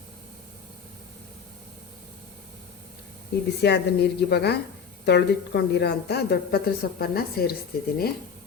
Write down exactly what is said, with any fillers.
ಈ ಬಿಸಿಯಾದ ನೀರಿಗೆ ಇವಾಗ ತೊಳೆದಿಟ್ಕೊಂಡಿರೋ ಅಂಥ ದೊಡ್ಡಪತ್ರೆ ಸೊಪ್ಪನ್ನು ಸೇರಿಸ್ತಿದ್ದೀನಿ.